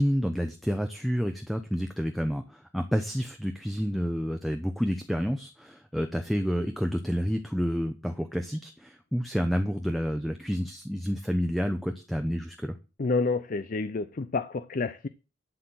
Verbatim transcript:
cuisine, dans de la littérature et cetera. Tu me disais que tu avais quand même un un passif de cuisine, heu, tu avais beaucoup d'expérience. Heu, tu as fait, heu, école d'hôtellerie, tout le parcours classique? Ou c'est un amour de la de la cuisine cuisine familiale ou quoi qui t'a amené jusque là? Non, non, c'est j'ai eu le tout le parcours classique.